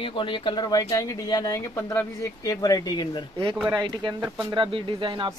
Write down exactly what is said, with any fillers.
ये colour white आएंगे, design आएंगे पंद्रह बीस एक, एक वैरायटी के अंदर एक वैरायटी के अंदर पंद्रह बीस डिजाइन आप